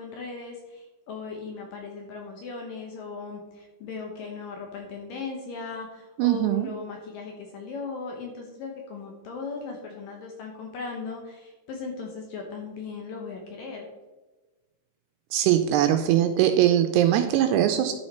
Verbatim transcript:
en redes o, y me aparecen promociones o veo que hay nueva ropa en tendencia o un Ujú. nuevo maquillaje que salió y entonces veo que como todas las personas lo están comprando, pues entonces yo también lo voy a querer. Sí, claro, fíjate, el tema es que las redes soc